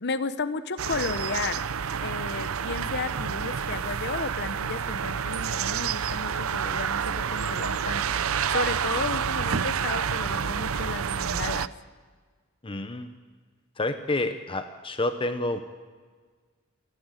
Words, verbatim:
Me gusta mucho colorear, eh, bien sea dibujos que hago yo o plantillas que me hacen mis hermanos, me gusta mucho colorear, no sé por qué me gusta. Sobre todo últimamente he estado coloreando mucho las mandalas. Mm. ¿Sabes que yo tengo